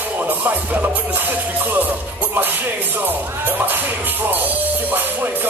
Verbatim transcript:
I might fella in the Century Club with my jeans on and my team strong. Get my drink